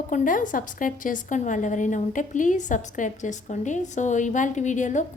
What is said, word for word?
తప్పకుండా సబ్స్క్రైబ్ చేసుకోండి. వాళ్ళు ఎవరైనా ఉంటే ప్లీజ్ సబ్స్క్రైబ్ చేసుకోండి. సో ఇవాళ వీడియోలో